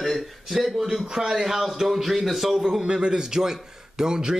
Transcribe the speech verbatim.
Today we're gonna do Crowded House, Don't Dream It's Over. Who remember this joint? Don't dream.